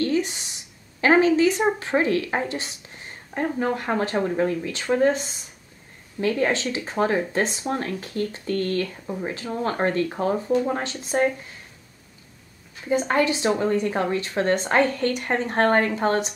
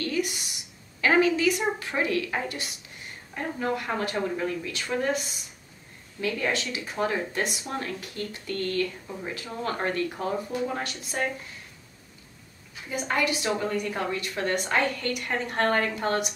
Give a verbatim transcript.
these. And I mean, these are pretty. I just, I don't know how much I would really reach for this. Maybe I should declutter this one and keep the original one, or the colorful one I should say. Because I just don't really think I'll reach for this. I hate having highlighting palettes.